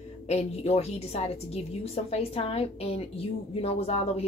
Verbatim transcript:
and or he decided to give you some FaceTime, and you, you know, was all over his